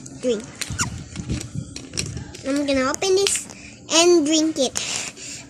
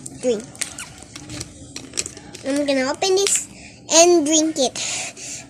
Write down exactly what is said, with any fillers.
Drink. I'm gonna open this and drink it.